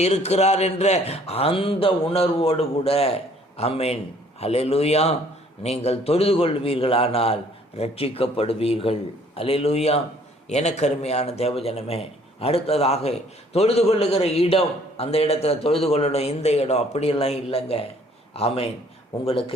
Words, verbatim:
இருக்கிறார் என்ற அந்த உணர்வோடு கூட ஆமென் அல்லேலூயா நீங்கள் தொழுது கொள்வீர்களானால் ரட்சிக்கப்படுவீர்கள். அல்லேலூயா. எனக்கு அருமையான தேவஜனமே, அடுத்ததாக தொழுது கொள்ளுகிற இடம், அந்த இடத்துல தொழுது கொள்ளணும், இந்த இடம் அப்படியெல்லாம் இல்லைங்க. ஆமென். உங்களுக்கு